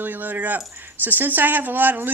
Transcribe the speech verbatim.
Really loaded up. So since I have a lot of